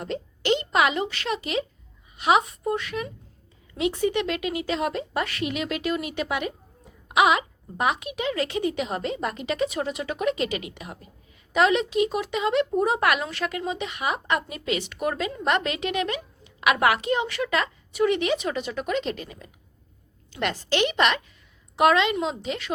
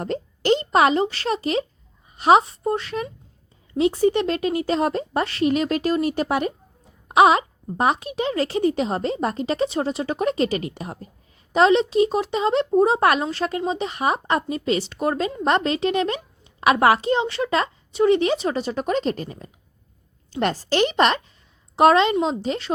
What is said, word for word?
হবে। এই পালং শাকের হাফ পোর্শন মিক্সিতে বেটে নিতে হবে বা শিলে বেটেও নিতে পারেন, আর বাকিটা রেখে দিতে হবে, বাকিটাকে ছোট ছোট করে কেটে নিতে হবে। তাহলে কি করতে হবে, পুরো পালং শাকের মধ্যে হাফ আপনি পেস্ট করবেন বা বেটে নেবেন, আর বাকি অংশটা ছুরি দিয়ে ছোট ছোট করে কেটে নেবেন। ব্যাস, এইবার কড়াইয়ের মধ্যে